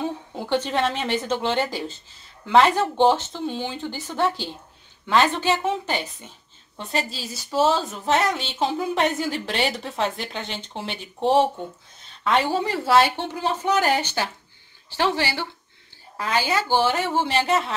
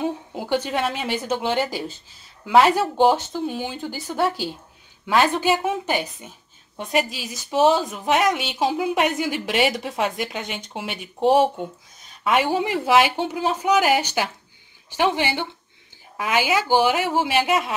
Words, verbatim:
o que eu tiver na minha mesa, eu dou glória a Deus. Mas eu gosto muito disso daqui. Mas o que acontece? Você diz, esposo, vai ali, compra um pezinho de bredo para fazer pra gente comer de coco. Aí o homem vai e compra uma floresta. Estão vendo? Aí agora eu vou me agarrar